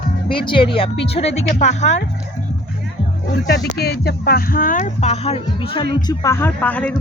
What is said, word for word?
beach area, পিছনের দিকে পাহাড়, উল্টা দিকে যে পাহাড়, পাহাড় বিশাল উঁচু পাহাড়, পাহাড়ের